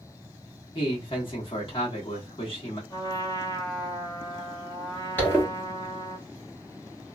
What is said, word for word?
He fencing for a topic with which he might...